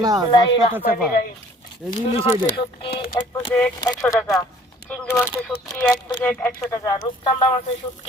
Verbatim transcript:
না দশ পাতা চাপা এই ইলিশ এটা শুটকি এক প্যাকেট একশো টাকা চিংড়ি মাছের শুটকি এক প্যাকেট একশো টাকা রূপচাঁদা মাছের শুটকি